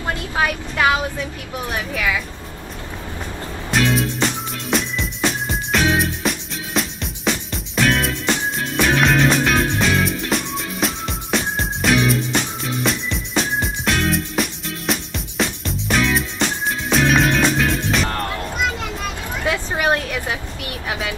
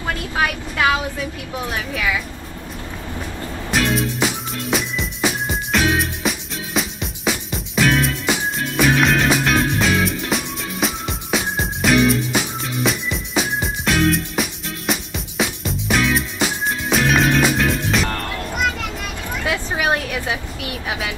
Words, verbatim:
twenty-five thousand people live here. This really is a feat of engineering.